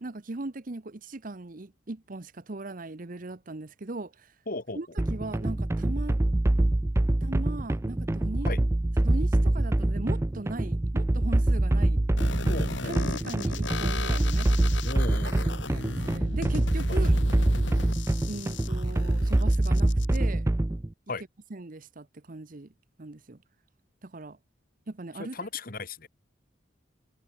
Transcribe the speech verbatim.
なんか基本的にこういちじかんにいっぽんしか通らないレベルだったんですけど、ほうほうほその時はなんかたまたまなんか土う。日、はい。そう土日とかだったのでもっとない、もっと本数がない、ほうほう。いちじかんにいっぽんぐらいのね。で、結局、うーんと、そうバスがなくて行はい。けませんでしたって感じなんですよ。だから、やっぱね、あそれる程楽しくないですね。